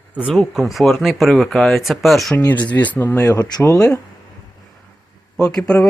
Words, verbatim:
Звук комфортний, привикається. Першу ніч, звісно, ми його чули, поки привикли.